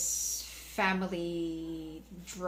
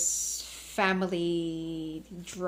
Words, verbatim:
family